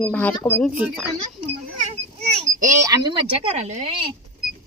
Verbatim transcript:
बाहेर कोण ए आम्ही मज्जा करालोय